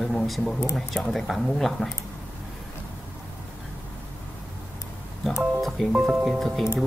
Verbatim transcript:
một symbol vuốt này, chọn tài khoản muốn lọc này. Đó, thực hiện thực hiện thực hiện